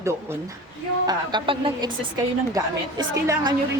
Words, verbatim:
doon. Uh, kapag nag-excess kayo ng gamit, is kailangan nyo rin